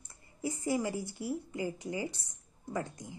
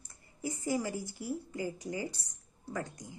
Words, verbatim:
इससे मरीज की प्लेटलेट्स बढ़ती हैं।